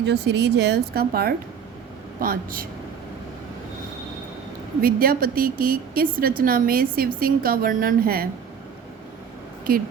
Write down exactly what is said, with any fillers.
जो सीरीज है उसका पार्ट पाँच। विद्यापति की किस रचना में शिव सिंह का वर्णन है?